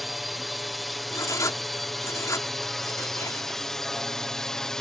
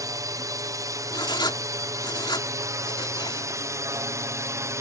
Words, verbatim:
(no speech)